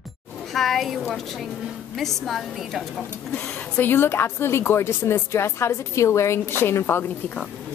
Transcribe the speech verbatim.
Hi, you're watching Miss Malini dot com. So you look absolutely gorgeous in this dress. How does it feel wearing Shane and Falguni Peacock?